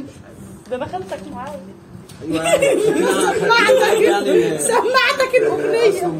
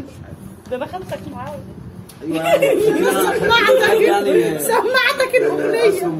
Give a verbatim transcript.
ده انا خالتك معاوي. ايوه سمعتك سمعتك الاغنيه.